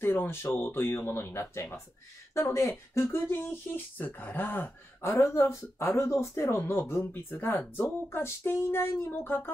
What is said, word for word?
テロン症というものになっちゃいます。なので、副腎皮質からアルドステロンの分泌が増加していないにもかかわらず、